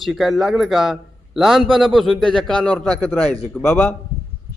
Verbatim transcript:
शिकायला लागलं का लहानपणापासून त्याच्या कानावर टाकत राहायचं की बाबा